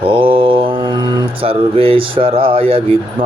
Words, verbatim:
ఓం సర్వేశ్వరాయ విద్మహే